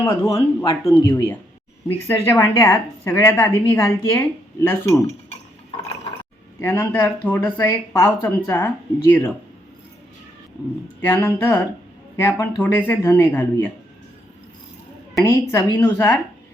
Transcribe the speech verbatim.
मधून वाटून घेऊया। मिक्सरच्या भांड्यात सगळ्यात आधी मी घालते लसूण, त्यानंतर थोडंसं एक पाव चमचा जिरं, त्यानंतर हे आपण थोडेसे धने घालूया आणि चवीनुसार